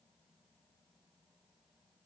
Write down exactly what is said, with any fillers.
(no speech)